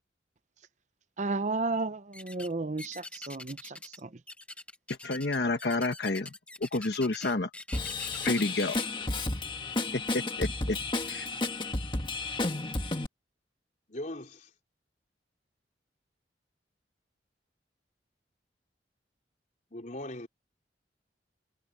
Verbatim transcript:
Ah, Jackson, Jackson. Ifanyia haraka haraka hiyo. Uko vizuri sana. Pretty girl. Jones. Good morning.